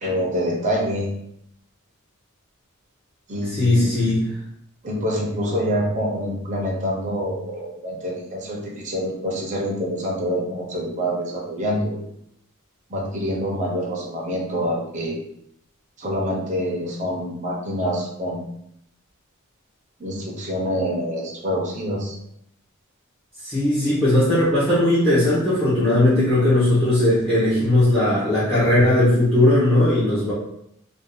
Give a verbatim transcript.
o de detalle, Sí, sí, y, sí. y pues incluso ya con- implementando la inteligencia artificial, pues sí sería interesante ver cómo se va desarrollando, va adquiriendo un mayor razonamiento a que solamente son máquinas con instrucciones reducidas. Sí, sí, pues va a estar, va a estar muy interesante. Afortunadamente creo que nosotros eh, elegimos la, la carrera del futuro, ¿no? Y nos